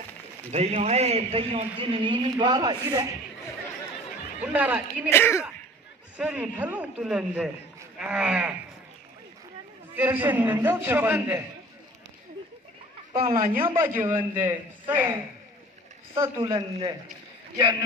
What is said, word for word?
Dayon eh, dayon ini dua ire. Undara ini. Seri hello tulende. Ah. Kersen mendok chabande. Pala nyamba jewande. Say satulende. Ya